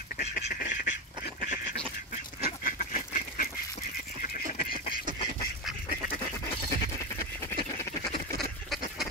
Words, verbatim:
(no speech)